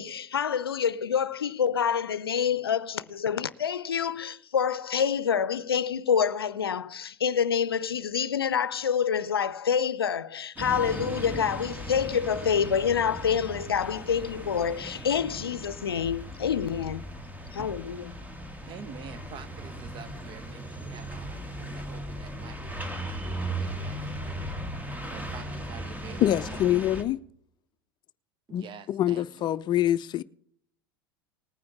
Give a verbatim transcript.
hallelujah, your people, God, in the name of Jesus. And we thank you for favor. We thank you for it right now in the name of Jesus. Even in our children's life, favor. Hallelujah, God. We thank you for favor in our families, God. We thank you for it in Jesus' name. Amen. Hallelujah. Amen. Prophetess is up here. If she has to open that mic. Yes, can you hear me? Yes, thank you. Wonderful. Greetings to